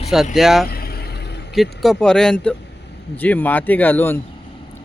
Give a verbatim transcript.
सध्या कितको पर्यंत जी माती घालून